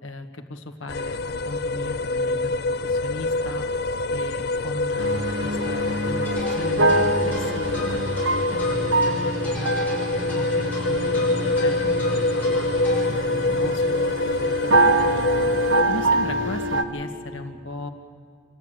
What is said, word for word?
ehm, che posso fare per conto mio come libero professionista e con questa organizzazione molto flessibile, ehm, non c'è un certo, ehm, non solo prettamente, mi sembra quasi di essere un po'